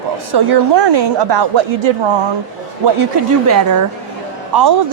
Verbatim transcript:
So you're learning about what you did wrong, what you could do better, all of